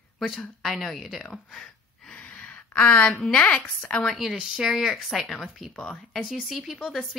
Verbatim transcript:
which I know you do. Um, next, I want you to share your excitement with people. As you see people this